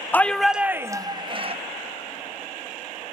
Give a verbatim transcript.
Are you ready?